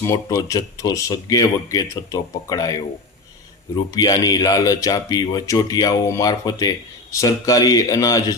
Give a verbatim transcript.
મોટો જથ્થો સગે વગે થતો પકડાયો। રૂપિયાની લાલચ આપી વચોટિયાઓ મારફતે સરકારી અનાજ